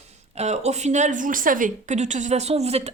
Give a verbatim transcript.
euh, au final, vous le savez, que de toute façon, vous êtes